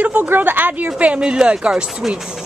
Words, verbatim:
Beautiful girl to add to your family like our sweet